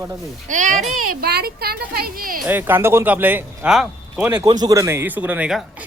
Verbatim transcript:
अरे बारीक कांदा पाहिजे. कांदा कोण कापलाय? हा कोण आहे? कोण सुगरण आहे? ही सुगरण आहे का?